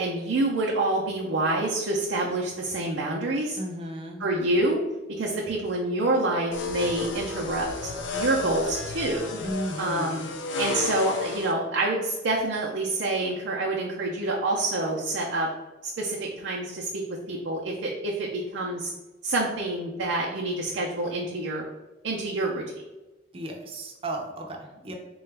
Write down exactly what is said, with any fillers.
and you would all be wise to establish the same boundaries Mhm. for you because the people in your life may interrupt your goals too. Mhm. Um, and so, you know, I would s- definitely say encour- I would encourage you to also set up specific times to speak with people if it if it becomes something that you need to schedule into your into your routine. Yes. Oh, okay. Yeah.